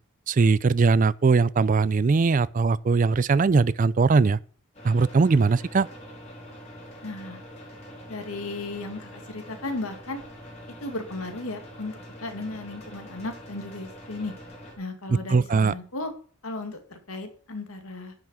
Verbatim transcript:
Si kerjaan aku yang tambahan ini atau aku yang resign aja di kantoran ya? Nah, menurut kamu gimana sih, Kak? Nah, dari yang Kakak ceritakan bahkan itu berpengaruh ya untuk Kakak dengan lingkungan anak dan juga istri nih. Nah, kalau Betul, dari saran Kak. aku, kalau untuk terkait antara